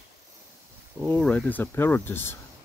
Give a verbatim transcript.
Alright, it's a Parrot.